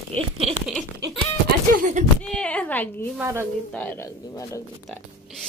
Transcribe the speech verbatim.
Aja nanti Ragi marah kita, Ragi marah kita.